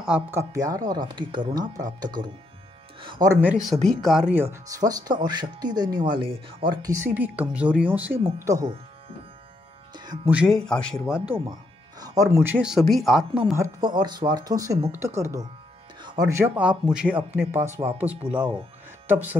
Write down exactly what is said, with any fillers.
आपका प्यार और आपकी करुणा प्राप्त करूं और मेरे सभी कार्य स्वस्थ और शक्ति देने वाले और किसी भी कमजोरियों से मुक्त हो। मुझे आशीर्वाद दो माँ, और मुझे सभी आत्म महत्व और स्वार्थों से मुक्त कर दो। और जब आप मुझे अपने पास वापस बुलाओ तब